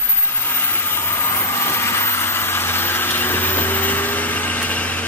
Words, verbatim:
(no speech)